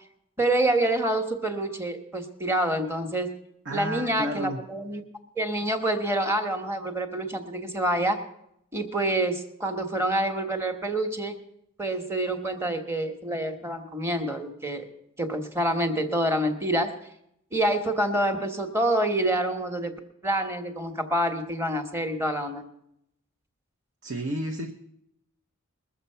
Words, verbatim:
pero ella había dejado su peluche pues tirado, entonces la Ah, niña, que es la claro. protagonista, y el niño pues dijeron, ah, le vamos a devolver el peluche antes de que se vaya, y pues cuando fueron a devolverle el peluche, pues se dieron cuenta de que se la estaban comiendo, y que, que pues claramente todo era mentiras, y ahí fue cuando empezó todo y idearon un montón de planes de cómo escapar y qué iban a hacer y toda la onda. Sí, sí.